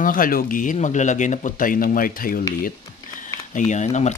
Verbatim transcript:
Mga kalugin, maglalagay na po tayo ng marthayolit. Ayan, ang